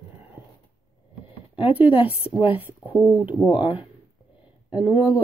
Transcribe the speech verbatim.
I do this with cold water. I know a lot